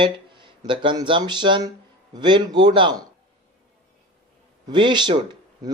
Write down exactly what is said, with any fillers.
the consumption will go down. We should